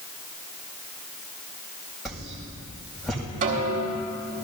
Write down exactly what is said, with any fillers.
(no speech)